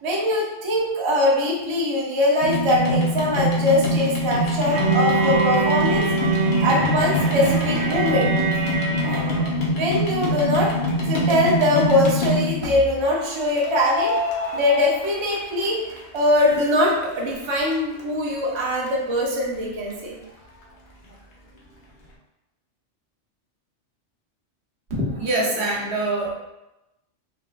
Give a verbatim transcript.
When you think uh, deeply, you realize that exam are just a snapshot of your performance at one specific moment. When you do not tell the whole story, they do not show your talent, they definitely uh, do not define who you are, the person, they can say. Yes, and uh,